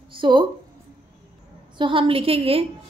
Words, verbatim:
सो so, सो so हम लिखेंगे